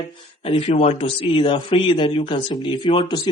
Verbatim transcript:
And if you want to see the free, then you can simply, if you want to see